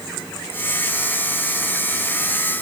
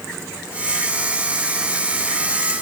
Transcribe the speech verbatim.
(no speech)